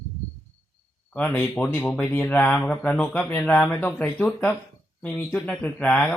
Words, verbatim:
ก็ในผลที่ผมไปเรียนรามครับสนุกครับเรียนรามไม่ต้องใส่ชุดครับไม่มีชุดนักศึกษาครับ